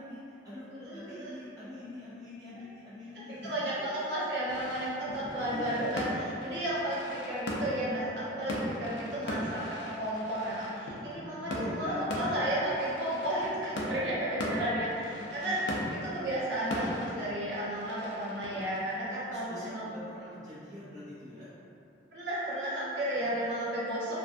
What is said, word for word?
Itu banyak banget Mas ya, memang yang tetap pelajaran. Jadi yang paling pikiran itu ya Mas, aku paling pikiran itu masalah kompor ya. Ini mama di rumah lupa nggak ya pakai kompor itu kan sebenarnya kepikirannya. Karena itu kebiasaan banget Mas dari uh, mama terutama ya. Karena kan kalau Sampai memang sampai pernah kejadian berarti itu ya? pernah pernah hampir ya memang sampai gosong